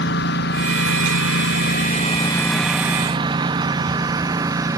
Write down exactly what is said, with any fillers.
(no speech)